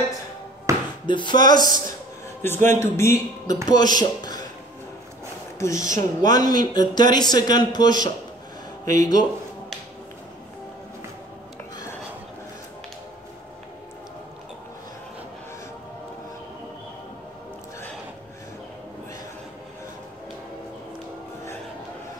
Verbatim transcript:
The first is going to be the push-up. Position one minute, a thirty second push-up. There you go.